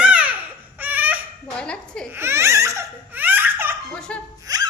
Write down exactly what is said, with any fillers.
ভয় লাগছে? বসো।